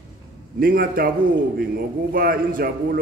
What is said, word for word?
Ningatdabuki ngokuba injabulo